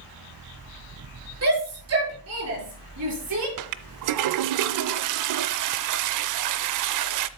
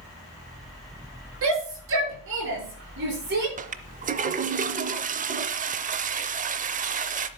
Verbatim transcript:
Mister Penis, you see?